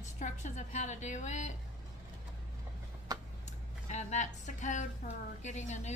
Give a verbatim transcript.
instructions of how to do it. And that's the code for getting a new